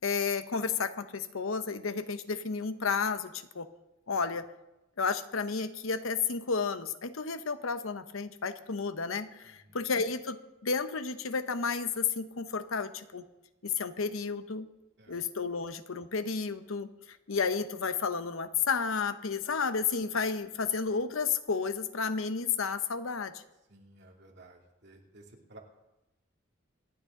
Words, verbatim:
eh, conversar com a tua esposa e de repente definir um prazo, tipo: "Olha, eu acho que pra mim aqui até cinco anos", aí tu revê o prazo lá na frente, vai que tu muda, né. Porque aí tu dentro de ti vai estar mais, assim, confortável, tipo, isso é um período, eu estou longe por um período, e aí tu vai falando no WhatsApp, sabe, assim, vai fazendo outras coisas pra amenizar a saudade. Sim, é verdade. Ter ter esse pra